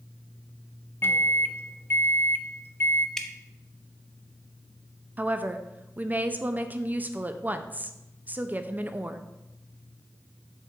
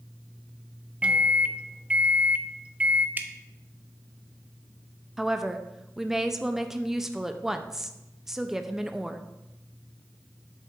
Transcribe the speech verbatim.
However, we may as well make him useful at once, so give him an oar.